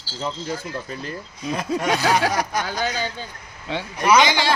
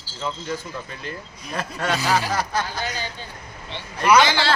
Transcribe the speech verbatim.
ఈ సంవత్సరం చేసుకుంటా పెళ్ళి